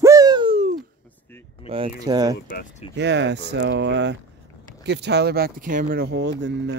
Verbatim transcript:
Woo! But uh, yeah, so uh, give Tyler back the camera to hold and. Uh,